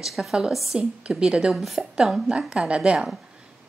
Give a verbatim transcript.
A médica falou assim, que o Bira deu um bufetão na cara dela.